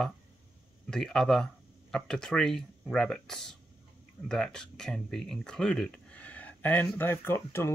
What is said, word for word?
the other up to three rabbits that can be included. And they've got